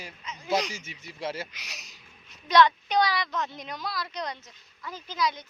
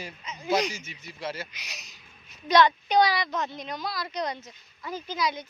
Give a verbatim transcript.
बत्ती झिपझिप गर्यो ल त्यो वाला भन्दिनँ म अर्कै भन्छु अनि तिनीहरूले